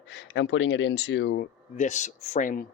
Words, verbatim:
and putting it into this frame